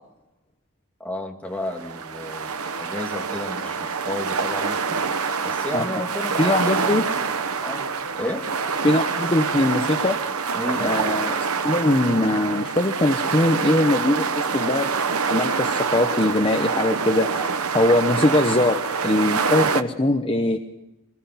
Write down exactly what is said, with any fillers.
اه انت بقى ال- الاجازه وكده مش فاضي طبعا، بس يعني ربنا في نوع معاك. برضه ايه. في نوع برضه من الموسيقى، مم. آه، اسمهم آه، مش فاكر كان اسمهم ايه، موجودة في وسط البلد في مركز ثقافي غنائي حاجة كده. هو موسيقى الزار، مش فاكر كان اسمهم ايه.